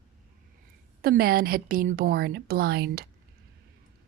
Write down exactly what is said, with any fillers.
The man had been born blind.